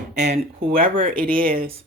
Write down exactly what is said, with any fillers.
And whoever it is